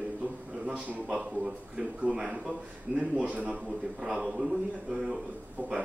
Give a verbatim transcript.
В нашому випадку от, Клименко не може набути право вимоги, по-перше,